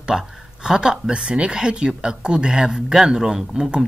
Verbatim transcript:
خطأ بس نجحت يبقى could have gone wrong. ممكن